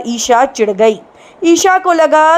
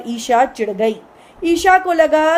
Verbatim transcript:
ईशा चिढ़ गई। ईशा को लगा